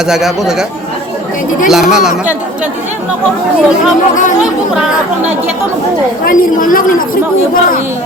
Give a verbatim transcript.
Jaga apa jaga? Lama lama.